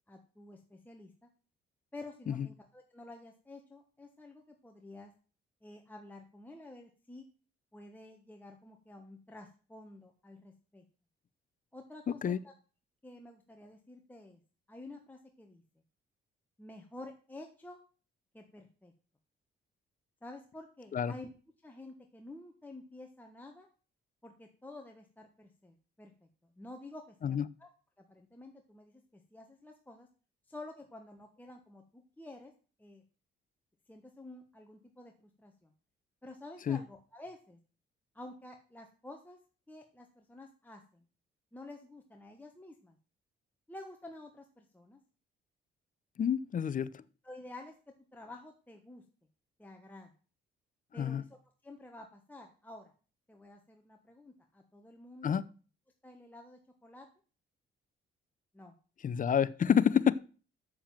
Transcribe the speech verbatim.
a tu especialista, pero si no, en Ujú. caso de que no lo hayas hecho, es algo que podrías, eh, hablar con él, a ver si puede llegar como que a un trasfondo al respecto. Otra cosa Okey. también que me gustaría decirte es, hay una frase que dice: "Mejor hecho que perfecto". ¿Sabes por qué? Claro. Hay mucha gente que nunca empieza nada porque todo debe estar perse perfecto. No digo que sea tu Ujú. caso, porque aparentemente tú me dices que sí haces las cosas, solo que cuando no quedan como tú quieres, eh, sientes un algún tipo de frustración. Pero, ¿sabes Sí. algo? A veces, aunque las cosas que las personas hacen no les gustan a ellas mismas, le gustan a otras personas. Mm, eso es cierto. Lo ideal es que tu trabajo te guste, te agrade, pero Ajá. eso no siempre va a pasar. Ahora, te voy a hacer una pregunta, ¿a todo el mundo Ajá. le gusta el helado de chocolate? No. ¿Quién sabe?